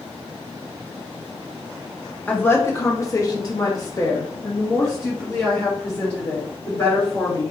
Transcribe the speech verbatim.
I've led the conversation to my despair, and the more stupidly I have presented it, the better for me.